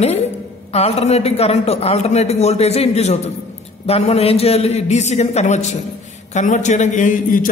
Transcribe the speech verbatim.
Alternating current alternating voltage increase అవుతుంది. దాన్ని మనం ఏం చేయాలి, డీసీ కింద కన్వర్ట్ చేయాలి. కన్వర్ట్ చేయడానికి